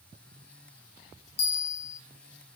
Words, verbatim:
(no speech)